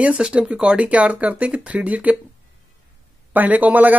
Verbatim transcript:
system के according क्या करते हैं कि थ्री डिजिट के पहले कॉमा लगा